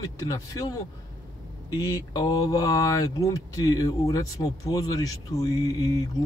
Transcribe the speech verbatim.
glumiti na filmu i ovaj glumiti u recimo u pozorištu i, i